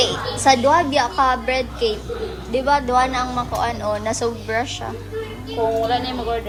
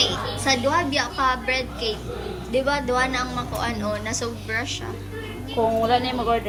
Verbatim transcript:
Sa duha biya ka bread cake, di ba duha na ang makuan o, nasobra siya. Kung wala na yung mag-order.